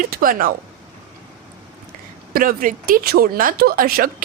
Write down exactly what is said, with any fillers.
तीर्थ बनाओ। प्रवृत्ति छोड़ना तो अशक्य